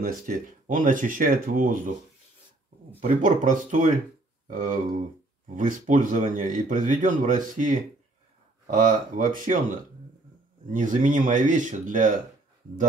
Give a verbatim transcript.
Он очищает воздух. Прибор простой э, в использовании и произведен в России. А вообще он незаменимая вещь для